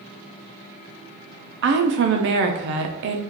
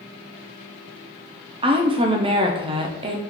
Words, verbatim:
I'm from America, and